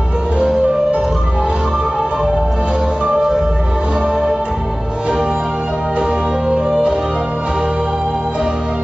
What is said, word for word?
(no speech)